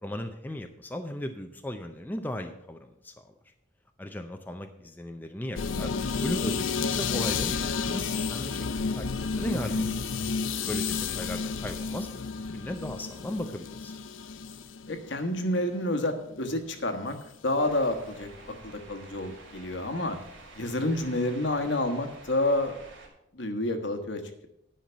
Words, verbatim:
Romanın hem yapısal hem de duygusal yönlerini daha iyi kavramını sağlar. Ayrıca not almak izlenimlerini yakalar, bölüm özetinde ise olayların sistemli şekilde takip etmene yardımcı olur. Böylece detaylardan kaybolmaz, bütününe daha sağlam bakabilirsin. E, kendi cümlelerinden özet, özet çıkarmak daha da akılda, akılda kalıcı olup geliyor ama yazarın cümlelerini aynı almak da duyguyu yakalatıyor açıkçası.